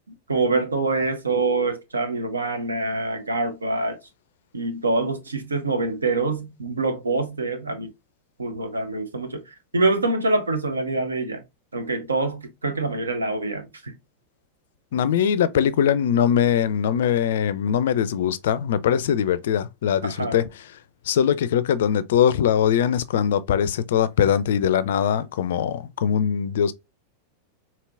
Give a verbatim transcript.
como ver todo eso, escuchar Nirvana, Garbage y todos los chistes noventeros, un blockbuster, a mí, pues, o sea, me gusta mucho. Y me gusta mucho la personalidad de ella, aunque todos, creo que la mayoría la odian. A mí la película no me, no me, no me disgusta, me parece divertida, la Ajá, disfruté. Solo que creo que donde todos la odian es cuando aparece toda pedante y de la nada como, como un dios